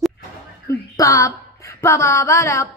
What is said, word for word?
Ba ba ba ba da